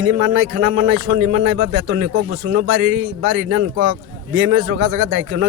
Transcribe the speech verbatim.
ini mana khana mana soni mana ba beton ni kok busungno bari bari nan kok B M S roga jaga daikto